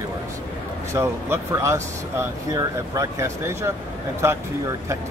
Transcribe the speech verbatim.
viewers. So look for us uh, here at Broadcast Asia and talk to your tech